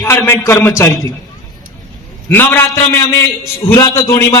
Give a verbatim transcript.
Garment कर्मचारी थे। नवरात्र में हमें हुरा तो धोनी